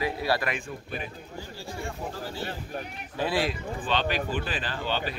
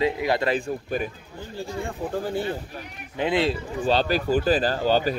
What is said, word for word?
एक आधा ऊपर है, फोटो में नहीं है। नहीं नहीं वहाँ पे एक फोटो है ना, वहाँ पे है।